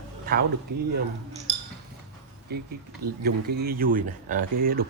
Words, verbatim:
tháo được cái cái cái dùng cái, cái dùi này, à, cái đục